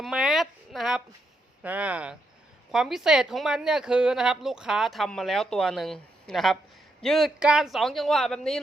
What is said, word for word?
แมสนะครับอ่าความพิเศษของมันเนี่ยคือนะครับลูกค้าทำมาแล้วตัวหนึ่งนะครับยืดก้านสองจังหวะแบบนี้